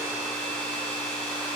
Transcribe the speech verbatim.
(no speech)